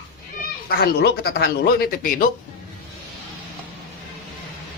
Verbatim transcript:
Tahan dulu, kita tahan dulu, ini T V hidup.